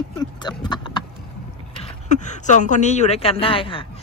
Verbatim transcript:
สองคนนี้อยู่ด้วยกันได้ค่ะ